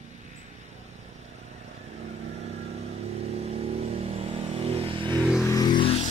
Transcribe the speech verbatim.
(no speech)